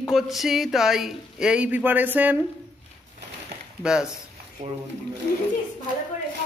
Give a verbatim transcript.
করছি তাই এই প্রিপারেশন ব্যাস।